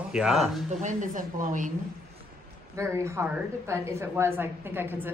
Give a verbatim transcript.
Yeah. Um, the wind isn't blowing very hard, but if it was, I think I could